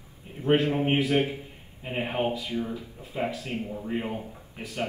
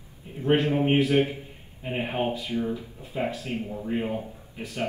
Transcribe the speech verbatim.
original music, and it helps your effects seem more real, et cetera.